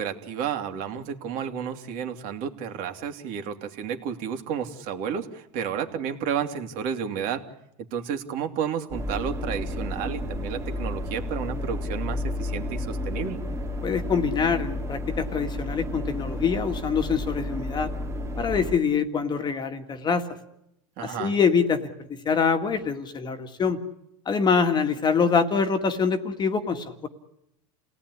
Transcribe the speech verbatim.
cooperativa hablamos de cómo algunos siguen usando terrazas y rotación de cultivos como sus abuelos, pero ahora también prueban sensores de humedad. Entonces, ¿cómo podemos juntar lo tradicional y también la tecnología para una producción más eficiente y sostenible? Puedes combinar prácticas tradicionales con tecnología usando sensores de humedad para decidir cuándo regar en terrazas. Así Ajá. evitas desperdiciar agua y reduces la erosión. Además, analizar los datos de rotación de cultivo con software.